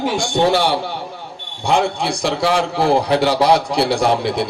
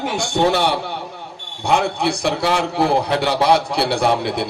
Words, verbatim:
सोना भारत की सरकार को हैदराबाद के निजाम ने देना